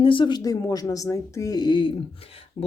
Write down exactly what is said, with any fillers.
Не завжди можна знайти